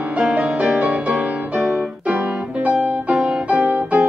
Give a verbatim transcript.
(no speech)